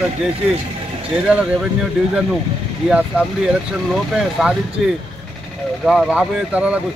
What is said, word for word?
చేసి చేర్యాల రెవెన్యూ డివిజన్ను ఈ assembly election లోపే సాధించి రాబోయే తరాలకు